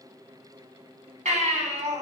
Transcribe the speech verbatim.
(no speech)